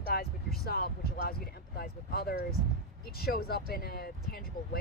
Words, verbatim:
empathize with yourself, which allows you to empathize with others. It shows up in a tangible way.